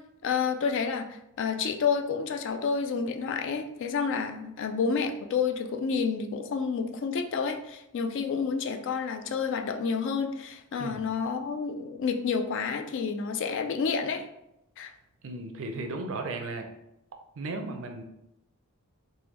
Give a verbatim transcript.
Ờ, tôi thấy là ờ, chị tôi cũng cho cháu tôi dùng điện thoại ấy, thế xong là ờ, bố mẹ của tôi thì cũng nhìn thì cũng không không thích đâu ấy, nhiều khi cũng muốn trẻ con là chơi hoạt động nhiều hơn. Ờ, Ừ. nó nghịch nhiều quá thì nó sẽ bị nghiện ấy. Ừ, thì thì đúng, rõ ràng là nếu mà mình